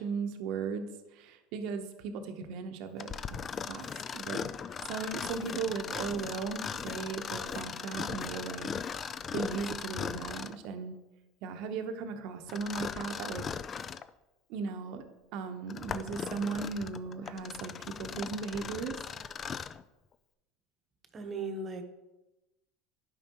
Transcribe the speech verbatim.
words because people take advantage of it. But some, some people with ill will, they like that and they like they use it to their advantage. And yeah, have you ever come across someone like that that like, you know, um, uses someone who has like people pleasing behaviors? I mean, like